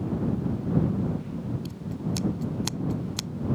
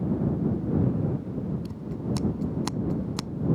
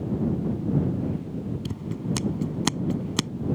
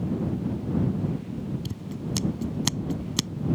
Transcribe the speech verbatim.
(no speech)